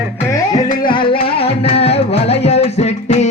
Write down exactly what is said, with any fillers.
எதிர்காலான வளையல் செட்டி